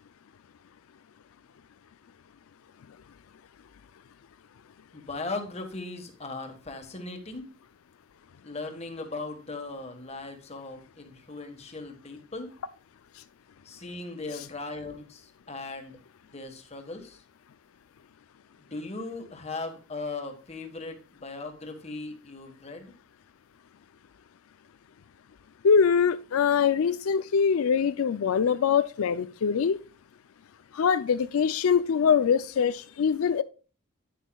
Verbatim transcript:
Biographies are fascinating. Learning about the lives of influential people, seeing their triumphs and their struggles. Do you have a favorite biography you've read? Hmm, I recently read one about Marie Curie. Her dedication to her research, even